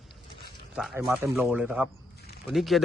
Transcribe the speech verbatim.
สายมาเต็มโลเลยนะครับวันนี้เกียร์